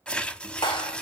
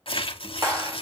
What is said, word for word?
(no speech)